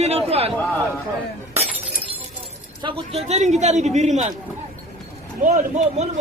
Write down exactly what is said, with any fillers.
Takut jadi kita di Biriman. Mau mau mau